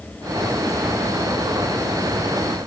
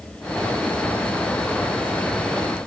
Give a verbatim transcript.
(no speech)